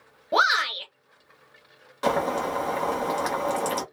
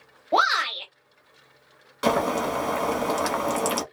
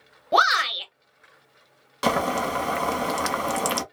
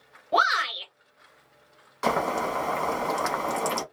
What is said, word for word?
Why?